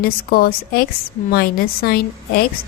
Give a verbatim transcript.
minus cos x minus sin x